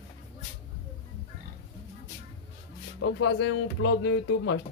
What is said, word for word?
Vamos fazer um upload no YouTube, mas